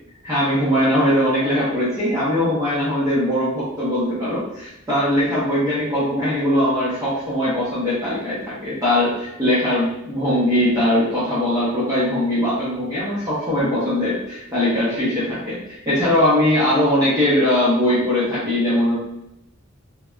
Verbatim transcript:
হ্যাঁ, আমি হুমায়ুন আহমেদের অনেক লেখা পড়েছি। আমিও হুমায়ুন আহমেদের বড় ভক্ত বলতে পারো। তার লেখা বৈজ্ঞানিক কল্পকাহিনীগুলো আমার সব সময় পছন্দের তালিকায় থাকে। তার লেখার ভঙ্গি, তার কথা বলার প্রকাশ ভঙ্গি, বাচন ভঙ্গি আমার সব সময় পছন্দের তালিকার শীর্ষে থাকে। এছাড়াও আমি আরো অনেকের আহ, বই পড়ে থাকি, যেমন